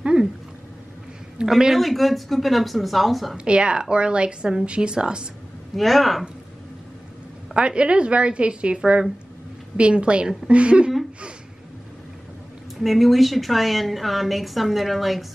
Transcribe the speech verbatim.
Mm. It'd be I mean, really good scooping up some salsa. Yeah, or like some cheese sauce. Yeah. I, it is very tasty for being plain. Mm-hmm. Maybe we should try and uh, make some that are like